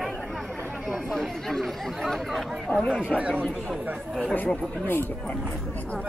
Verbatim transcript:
Ale ja siadam, poszło po pieniądze pani.